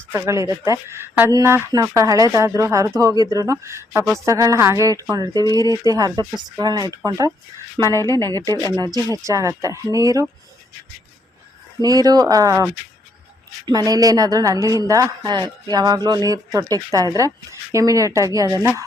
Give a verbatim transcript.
ಪುಸ್ತಕಗಳಿರುತ್ತೆ. ಅದನ್ನ ನಾವು ಹಳೇದಾದರೂ ಹರಿದು ಹೋಗಿದ್ರು ಆ ಪುಸ್ತಕಗಳನ್ನ ಹಾಗೆ ಇಟ್ಕೊಂಡಿರ್ತೀವಿ. ಈ ರೀತಿ ಹರಿದ ಪುಸ್ತಕಗಳನ್ನ ಇಟ್ಕೊಂಡ್ರೆ ಮನೆಯಲ್ಲಿ ನೆಗೆಟಿವ್ ಎನರ್ಜಿ ಹೆಚ್ಚಾಗುತ್ತೆ. ನೀರು ನೀರು ಮನೇಲಿ ಏನಾದರೂ ನಲ್ಲಿಯಿಂದ ಯಾವಾಗಲೂ ನೀರು ತೊಟ್ಟಿಗ್ತಾ ಇದ್ದರೆ ಇಮಿಡಿಯೇಟಾಗಿ ಅದನ್ನು